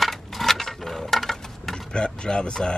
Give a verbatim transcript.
Just uh, drive aside.